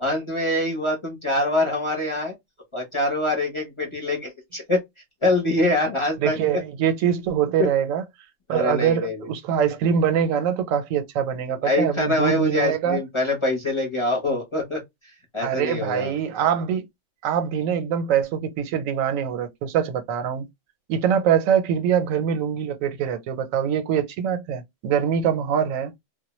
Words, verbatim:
अंत में यही हुआ, तुम चार बार हमारे यहाँ आए और चारों बार एक एक पेटी लेके चल दिए यार आज देखिए, तक। ये चीज तो होते रहेगा, पर अरे नहीं अगर नहीं नहीं, उसका आइसक्रीम बनेगा ना तो काफी अच्छा बनेगा, पता भाई है, वो खाना भाई, दूध मुझे मिलाएगा। आइसक्रीम पहले पैसे लेके आओ। ऐसे अरे नहीं होगा। भाई, आप भी आप भी ना एकदम पैसों के पीछे दीवाने हो रखे हो, सच बता रहा हूँ। इतना पैसा है फिर भी आप घर में लुंगी लपेट के रहते हो, बताओ ये कोई अच्छी बात है? गर्मी का माहौल है।